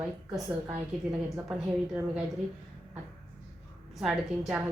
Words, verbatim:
कसं काय कितीला घेतलं, पण हे मीटर मी काहीतरी साडेतीन चार